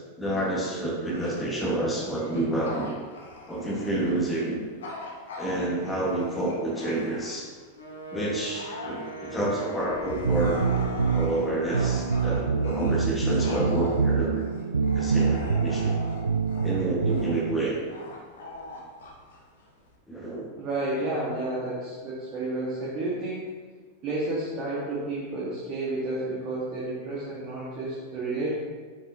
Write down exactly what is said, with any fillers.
the hardest because they show us what we value, what we feel losing, and how to cope with changes, which becomes a part of our awareness that the conversations about work together the same issue in an intimate way. Right, yeah, yeah, that's that's very well said. Do you think places tied to people stay with us because they represent not just the relation